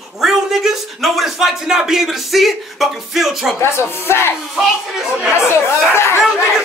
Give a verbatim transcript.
Real niggas know what it's like to not be able to see it, but can feel trouble. That's a fact. Talk to this nigga. That's a fact. Real niggas